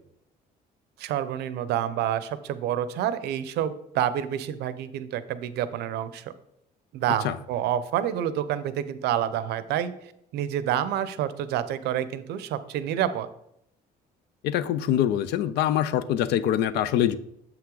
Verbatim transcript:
সর্বনিম্ন দাম বা সবচেয়ে বড় ছাড় এইসব দাবির বেশিরভাগই কিন্তু একটা বিজ্ঞাপনের অংশ। দাম আচ্ছা। ও অফার এগুলো দোকান ভেদে কিন্তু আলাদা হয়। তাই নিজে দাম আর শর্ত যাচাই করাই কিন্তু সবচেয়ে নিরাপদ। এটা খুব সুন্দর বলেছেন। দাম আর শর্ত যাচাই করে নেওয়াটা আসলেই